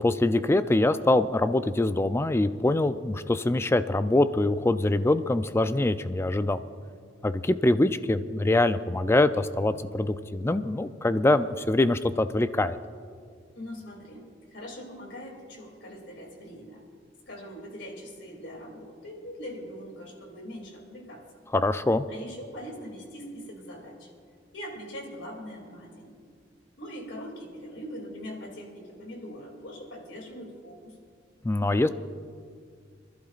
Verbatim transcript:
После декрета я стал работать из дома и понял, что совмещать работу и уход за ребенком сложнее, чем я ожидал. А какие привычки реально помогают оставаться продуктивным, ну, когда все время что-то отвлекает? Ну смотри, хорошо помогает четко разделять время. Скажем, выделяй часы для работы и для ребенка, чтобы меньше отвлекаться. Хорошо. А еще полезно вести список задач и отмечать главное на день. Ну и короткие перерывы, например, по технике помидора, тоже поддерживают фокус. Ну а если